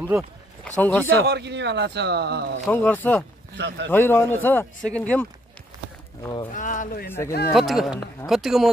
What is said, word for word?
हाम्रो संघर्ष फर्किनेवाला छ संघर्ष भइरहनेछ सेकेन्ड गेम कतिको कतिको